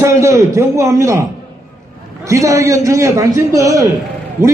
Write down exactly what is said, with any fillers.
경고합니다. 기자회견 중에 당신들